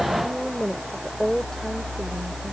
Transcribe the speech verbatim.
Oh, minutes of the old time feeling.